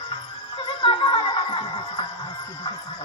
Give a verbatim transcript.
তুমি কত ভালো কথা।